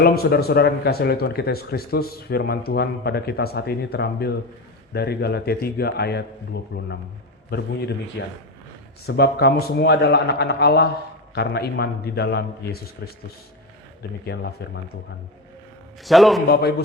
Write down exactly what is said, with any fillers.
Shalom saudara-saudara yang dikasihi oleh Tuhan kita Yesus Kristus. Firman Tuhan pada kita saat ini terambil dari Galatia tiga ayat dua puluh enam. Berbunyi demikian. Sebab kamu semua adalah anak-anak Allah karena iman di dalam Yesus Kristus. Demikianlah firman Tuhan. Shalom Bapak Ibu